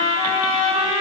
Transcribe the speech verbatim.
(no speech)